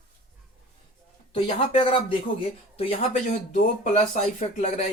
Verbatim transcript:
तो यहाँ पे अगर आप देखोगे तो यहाँ पे जो है दो प्लस आई इफेक्ट लग रहा है,